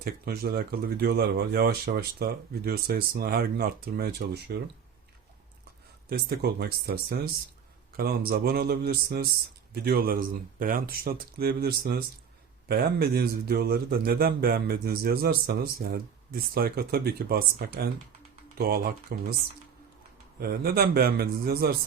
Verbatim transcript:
teknolojiyle alakalı videolar var. Yavaş yavaş da video sayısını her gün arttırmaya çalışıyorum. Destek olmak isterseniz kanalımıza abone olabilirsiniz. Videolarımızın beğen tuşuna tıklayabilirsiniz. Beğenmediğiniz videoları da neden beğenmediğinizi yazarsanız, yani dislike'a tabii ki basmak en doğal hakkımız. Neden beğenmediğinizi yazarsanız